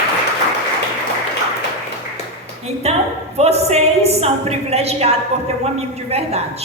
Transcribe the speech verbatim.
Então, vocês são privilegiados por ter um amigo de verdade.